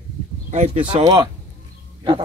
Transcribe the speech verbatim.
Aí, pessoal, ó.